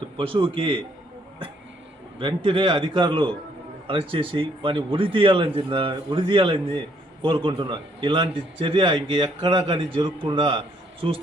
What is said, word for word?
పశువుకి వెంటనే అధికారులు అరెస్ట్ చేసి వాడిని ఉరి తీయాలని ఉరి తీయాలని కోరుకుంటున్నాను. ఇలాంటి చర్య ఇంక ఎక్కడా కానీ జరగకుండా చూస్తూ